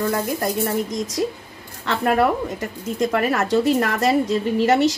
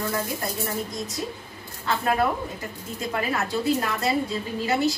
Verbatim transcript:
ভালো লাগে, তাই জন্য আমি দিয়েছি। আপনারাও এটা দিতে পারেন। আর যদি না দেন, যদি নিরামিষ